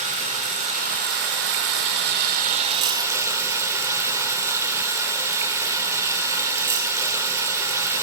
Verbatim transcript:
(no speech)